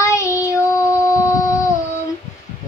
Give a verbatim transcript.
आई ओम